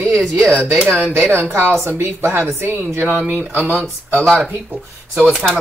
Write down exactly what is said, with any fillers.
is, yeah, they done they done caused some beef behind the scenes, you know what I mean, amongst a lot of people. So it's kind of